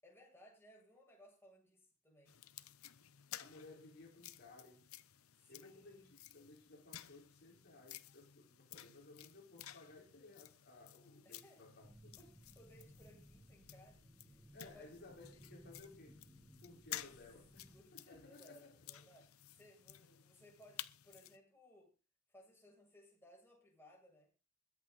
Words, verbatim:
É verdade, né? Eu vi um negócio falando disso também. A mulher vivia com cara. Eu como dentista, o dentista passou oitocentos reais das coisas pra fazer, mas eu não posso pagar e ter a, a, o dente tratado. O dente branquinho sem cara. É, a Elizabeth queria fazer o quê? Curtir a dela. É verdade, é verdade. Você, você pode, por exemplo, fazer suas necessidades numa privada, né?